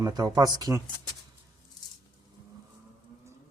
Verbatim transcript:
Mamy te opaski.